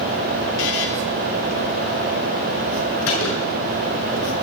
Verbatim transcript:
(no speech)